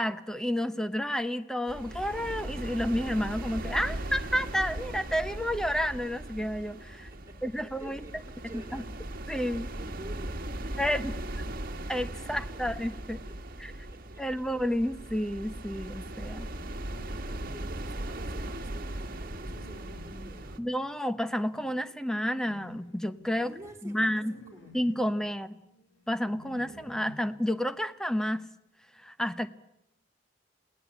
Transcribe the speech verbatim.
Exacto, y nosotros ahí todos, ¿qué haremos? Y, y los mis hermanos como que, ah, ah, mira, te vimos llorando y no sé qué, yo. Eso fue muy interesante. Sí, es- exactamente. El bullying, sí, sí, o sea. No, pasamos como una semana, yo creo que Una semana más, sin comer. sin comer. Pasamos como una semana, hasta, yo creo que hasta más. Hasta